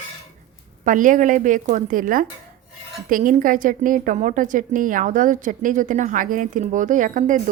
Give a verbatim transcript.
ಪಲ್ಯಗಳೇ ಬೇಕು ಅಂತಿಲ್ಲ. ತೆಂಗಿನಕಾಯಿ ಚಟ್ನಿ, ಟೊಮೊಟೊ ಚಟ್ನಿ, ಯಾವುದಾದ್ರೂ ಚಟ್ನಿ ಜೊತೆನೂ ಹಾಗೇ ತಿನ್ಬೋದು. ಯಾಕಂದರೆ